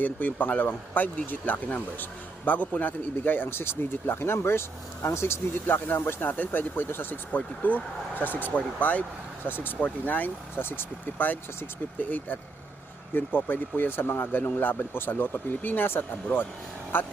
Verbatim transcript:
Yan po yung pangalawang five digit lucky numbers. Bago po natin ibigay ang six digit lucky numbers, ang six digit lucky numbers natin, pwede po ito sa six forty-two, sa six forty-five, sa six forty-nine, sa six fifty-five, sa six fifty-eight, at yun po, pwede po yan sa mga ganong laban po sa Lotto Pilipinas at abroad. At